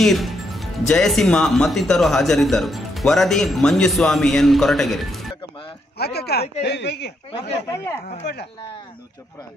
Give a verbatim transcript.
ಜಯಸಿಂಹ ಮತ್ತಿತರರು ಹಾಜರಿದ್ದರು. ವರದಿ ಮಂಜುಸ್ವಾಮಿ ಎನ್ ಕೊರಟಗೆರೆ.